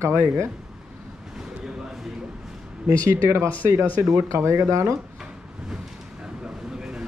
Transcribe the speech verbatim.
cover එක මේ sheet එකට පස්සේ ඊට පස්සේ dual cover එක දානවා